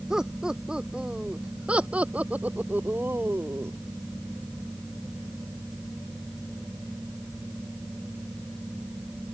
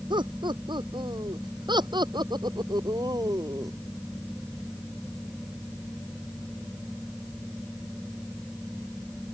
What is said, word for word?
(no speech)